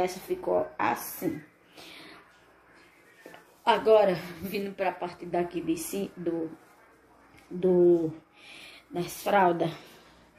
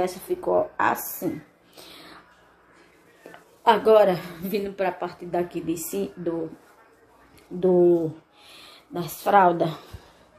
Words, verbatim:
Essa ficou assim. Agora, vindo pra parte daqui de cima, do, do, das fraldas.